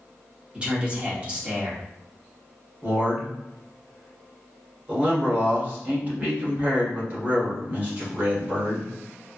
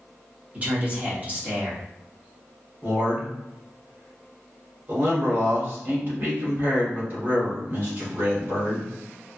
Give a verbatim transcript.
He turned his head to stare. "Lord, the Limberlost ain't to be compared with the river, Mister Redbird.